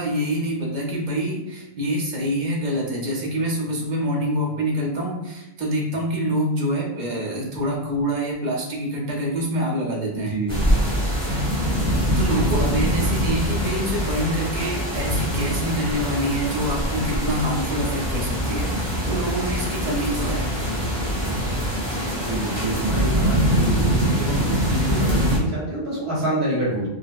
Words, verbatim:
यही नहीं पता कि भाई ये सही है गलत है। जैसे कि मैं सुबह-सुबह मॉर्निंग वॉक पे निकलता हूँ, तो देखता हूँ कि लोग जो है अ, थोड़ा कूड़ा या प्लास्टिक इकट्ठा करके उसमें आग लगा देते हैं। जी। तो लोगों को अवेयरनेस ही नहीं है कि भाई उसे बर्न करके ऐसी गैस निकलने वाली है जो आपको कितना हार्मफुल अफेक्ट कर सकती है। तो लोगों में इसकी कमी तो है। चाहते हो बस आसान तरीका ढूँढो।